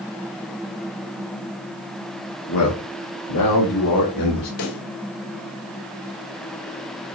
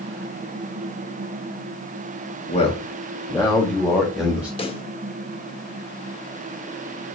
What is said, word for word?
Well, now you are in the store.